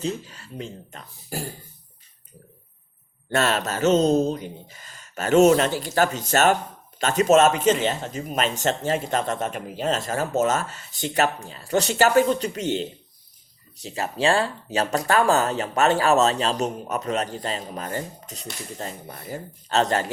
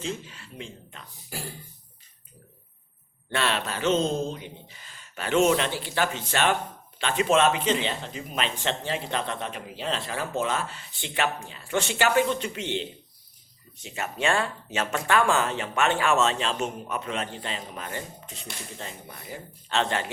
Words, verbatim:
diminta. Nah, baru ini. Baru nanti kita bisa, tadi pola pikir ya, tadi mindsetnya kita tata demikian, nah sekarang pola sikapnya. Terus sikapnya kudu piye? Sikapnya yang pertama, yang paling awal nyambung obrolan kita yang kemarin, diskusi kita yang kemarin, adalah